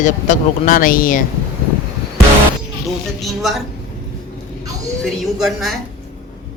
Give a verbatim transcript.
जब तक रुकना नहीं है। दो से तीन बार, फिर यूं करना है।